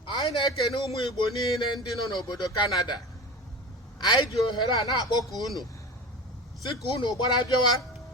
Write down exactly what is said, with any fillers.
anyị na-ekene ụmụ Igbo niile ndị nọ n'obodo Canada. Anyị ji ohere a na-akpọku unu si ka unu gbara bịawa